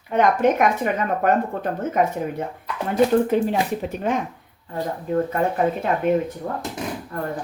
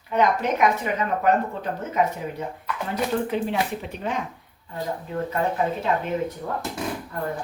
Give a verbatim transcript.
அதை அப்படியே கரைச்சிடணும். நம்ம குழம்பு கூட்டும் போது கரைச்சிட வேண்டியதான். மஞ்சள் தூள் கிருமி நாசி பார்த்தீங்களா, அதுதான். அப்படி ஒரு கலை கலக்கிட்டு அப்படியே வச்சுருவோம். அவ்வளோதான்.